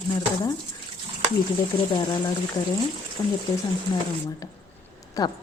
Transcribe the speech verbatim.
అన్నారు కదా, వీటి దగ్గర బేరాలు అడుగుతారే అని చెప్పేసి అంటున్నారు అనమాట. తప్ప